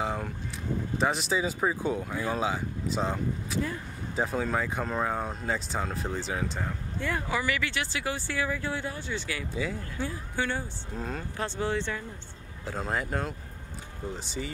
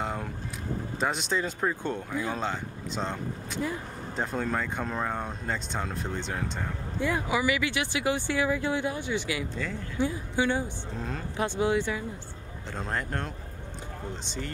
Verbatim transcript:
Um, Dodger Stadium's pretty cool, I ain't gonna lie. So yeah, definitely might come around next time the Phillies are in town. Yeah, or maybe just to go see a regular Dodgers game. Yeah. Yeah, who knows? Mm-hmm. Possibilities are endless. But on that note, we will see you.